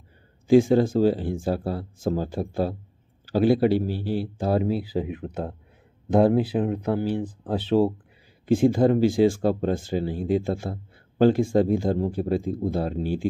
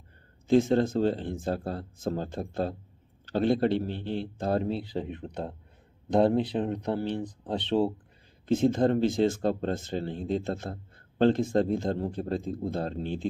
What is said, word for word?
तीसरा सब है अहिंसा का समर्थक था। अगले कड़ी में है धार्मिक सहिष्णुता। धार्मिक सहिष्णुता मीन्स अशोक किसी धर्म विशेष का प्रश्रय नहीं देता था, बल्कि सभी धर्मों के प्रति उदार नीति